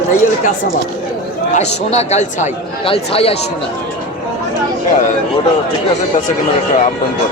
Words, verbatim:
এই হলো কাঁচামাল। আর সোনা কাল ছাই, কাল ছাই আর সোনা। ওটা ঠিক আছে, কাছে কিন্তু একটা আপডাউন